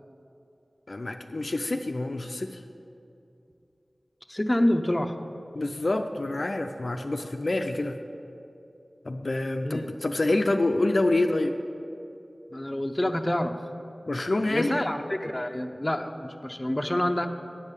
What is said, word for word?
ما أكيد مش السيتي، ما هو مش السيتي. السيتي عنده بطولة واحدة. بالظبط، ما انا عارف، ما عشان بس في دماغي كده. طب طب طب سهل لي، طب قول لي دوري ايه طيب. انا لو قلت لك هتعرف. برشلونة هي يعني. سهل على فكرة يعني. لا مش برشلونة، برشلونة عندها